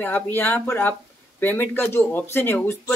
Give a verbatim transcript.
आप यहाँ पर आप पेमेंट का जो ऑप्शन है उस पर